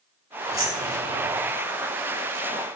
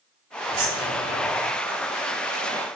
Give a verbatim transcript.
(no speech)